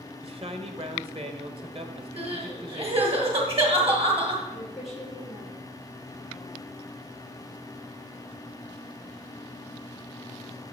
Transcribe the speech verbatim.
The shiny brown spaniel took up a strategic position.